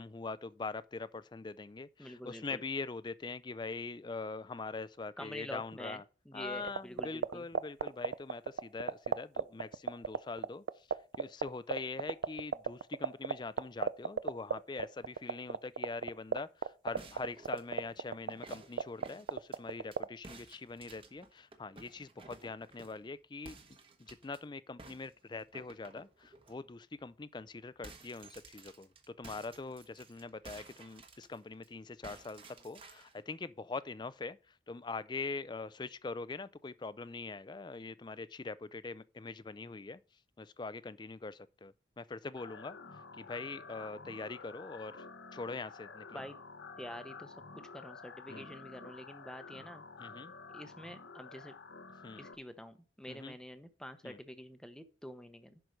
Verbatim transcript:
हुआ तो बारह तेरह परसेंट दे देंगे, बिल्कुल उसमें बिल्कुल भी ये रो देते हैं कि भाई आ, हमारा इस बार का कंपनी ये लॉस डाउन में है, रहा। ये हाँ बिल्कुल बिल्कुल बिल्कुल बिल्कुल भाई, तो मैं तो सीधा सीधा दो मैक्सिमम दो साल दो, कि उससे होता ये है कि दूसरी कंपनी में जहाँ तुम जाते हो तो वहाँ पे ऐसा भी फील नहीं होता कि यार ये बंदा हर हर एक साल में या छः महीने में कंपनी छोड़ता है, तो उससे तुम्हारी रेपुटेशन भी अच्छी बनी रहती है। हाँ ये चीज़ बहुत ध्यान रखने वाली है कि जितना तुम एक कंपनी में रहते हो ज़्यादा, वो दूसरी कंपनी कंसीडर करती है उन सब चीज़ों को। तो तुम्हारा तो जैसे तुमने बताया कि तुम इस कंपनी में तीन से चार साल तक हो, आई थिंक ये बहुत इनफ है। तुम आगे स्विच करोगे ना तो कोई प्रॉब्लम नहीं आएगा, ये तुम्हारी अच्छी रेपुटेड इमेज बनी हुई है, इसको आगे कंटिन्यू कर सकते हो। मैं फिर से बोलूँगा कि भाई अ, तैयारी करो और छोड़ो यहाँ से निकलो। भाई तैयारी तो सब कुछ कर रहा हूँ, सर्टिफिकेशन हम्म भी कर रहा हूँ, लेकिन बात ये है ना, हम्म इसमें अब जैसे हम्म इसकी बताऊँ, मेरे हम्म मैनेजर ने पांच हम्म सर्टिफिकेशन कर ली दो महीने के अंदर।